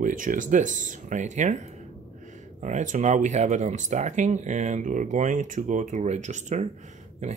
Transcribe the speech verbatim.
which is this right here. All right, so now we have it on stacking, and we're going to go to register.